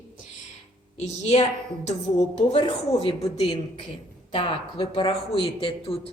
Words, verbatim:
Є двоповерхові будинки. Так, ви порахуєте тут